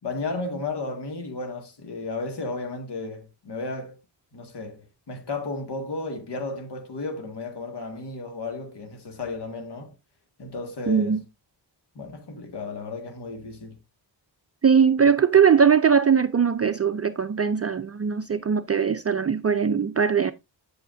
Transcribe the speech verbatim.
Bañarme, comer, dormir y bueno, eh, a veces obviamente me voy a, no sé, me escapo un poco y pierdo tiempo de estudio, pero me voy a comer con amigos o algo que es necesario también, ¿no? Mm, Entonces, bueno, es complicado, la verdad que es muy difícil. sí, pero creo que eventualmente va a tener como que su recompensa, ¿no? No sé cómo te ves a lo mejor en un par de años.